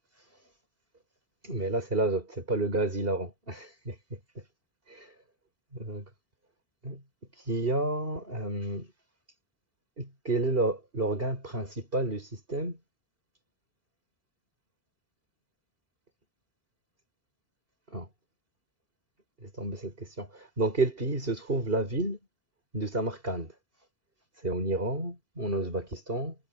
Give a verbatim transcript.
Mais là, c'est l'azote, c'est pas le gaz hilarant. D'accord. Qui a, euh, quel est l'or- l'organe principal du système? Ah, laisse tomber cette question. Dans quel pays se trouve la ville de Samarcande? C'est en Iran, en Ouzbékistan,